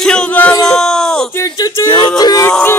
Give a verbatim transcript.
Kill them all! Kill them all!